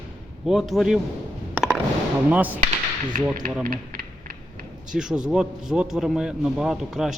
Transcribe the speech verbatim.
отворів, а в нас з отворами. Ці, що з отворами, набагато краще